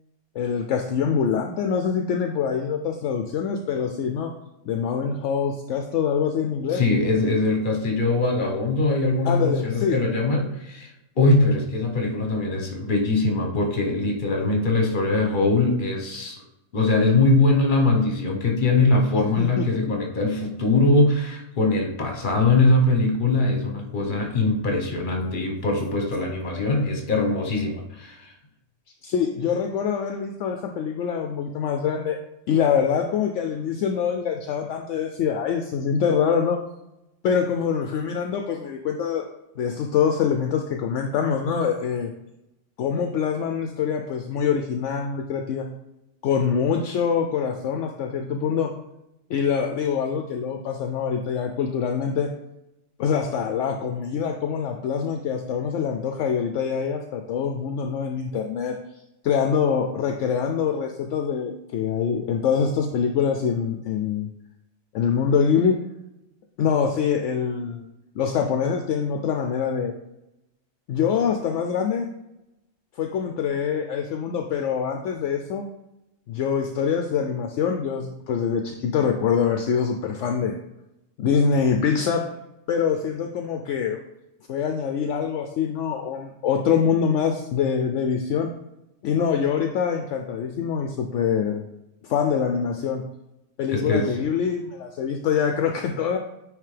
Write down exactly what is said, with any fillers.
El castillo ambulante, no sé si tiene por ahí otras traducciones, pero sí, ¿no? The Mountain House Castle, algo así en inglés. Sí, es, es el castillo vagabundo, hay algunas Ándale, versiones que lo sí. llaman. Uy, pero es que esa película también es bellísima porque literalmente la historia de Howl es, o sea, es muy buena la maldición que tiene, la forma en la que se conecta el futuro con el pasado en esa película es una cosa impresionante y por supuesto la animación es hermosísima. Sí, yo recuerdo haber visto esa película un poquito más grande y la verdad como que al inicio no enganchaba tanto y decía, ay, se siente raro, ¿no? Pero como me fui mirando, pues me di cuenta de estos todos elementos que comentamos, ¿no? Eh, cómo plasman una historia pues muy original, muy creativa, con mucho corazón hasta cierto punto. Y lo, digo, algo que luego pasa, ¿no? Ahorita ya culturalmente, pues hasta la comida, cómo la plasma, que hasta uno se le antoja y ahorita ya hay hasta todo el mundo, ¿no? En internet, creando, recreando recetas de, que hay en todas estas películas y en, en, en el mundo Ghibli. No, sí, el, los japoneses tienen otra manera de... Yo hasta más grande fue como entré a ese mundo, pero antes de eso, yo historias de animación, yo pues desde chiquito recuerdo haber sido súper fan de Disney y Pixar, pero siento como que fue añadir algo así, ¿no? Un- otro mundo más de, de visión. Y no, yo ahorita encantadísimo y súper fan de la animación. Es que Películas de es, Ghibli, me las he visto ya creo que todas.